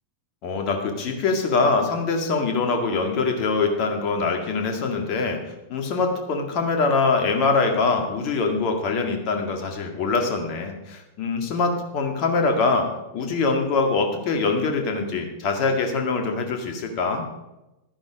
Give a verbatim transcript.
어, 나 그 지피에스가 상대성 이론하고 연결이 되어 있다는 건 알기는 했었는데, 음, 스마트폰 카메라나 엠알아이가 우주 연구와 관련이 있다는 건 사실 몰랐었네. 음, 스마트폰 카메라가 우주 연구하고 어떻게 연결이 되는지 자세하게 설명을 좀 해줄 수 있을까?